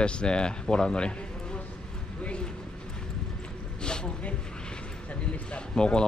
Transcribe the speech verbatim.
ですね、ポーランドに。もうこの